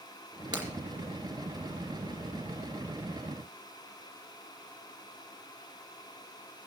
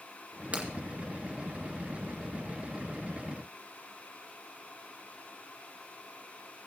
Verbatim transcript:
(no speech)